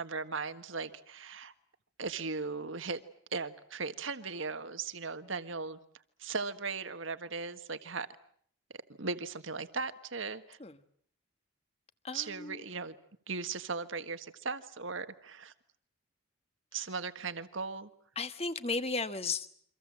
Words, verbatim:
number in mind, like, if you hit, uh, create ten videos, you know, then you'll celebrate or whatever it is, like, ha maybe something like that to Hmm. to re Um, you know, use to celebrate your success or some other kind of goal? I think maybe I was